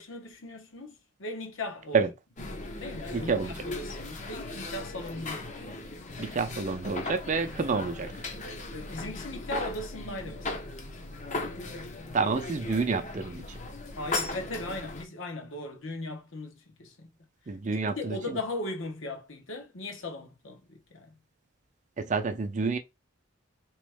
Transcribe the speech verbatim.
düşünüyorsunuz ve nikah oldu. Evet. Değil mi? Yani nikah olacak. Nikah salonunda. Nikah salonunda olacak ve kına olacak. Bizimkisi nikah odasındaydı mesela. Tamam, siz düğün yaptığınız için. Hayır, evet tabii aynen. Biz aynen doğru. Düğün yaptığımız için kesinlikle. Biz düğün yaptığımız için. O da daha uygun fiyatlıydı. Niye salon salon büyük yani? E zaten siz düğün